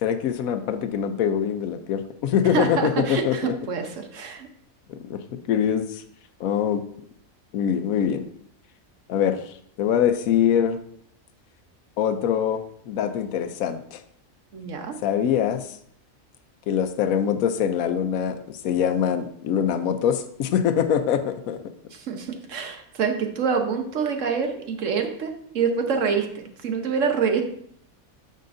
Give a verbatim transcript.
¿Será que es una parte que no pegó bien de la Tierra? Puede ser. Curioso. Oh, muy bien, muy bien. A ver, te voy a decir otro dato interesante. Ya. ¿Sabías que los terremotos en la luna se llaman lunamotos? Sabes que estuve a punto de caer y creerte y después te reíste. Si no te hubiera reído.